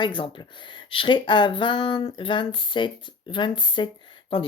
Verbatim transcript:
Par exemple, je serai à vingt, vingt-sept, vingt-sept, attendez.